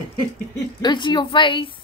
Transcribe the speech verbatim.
It's your face.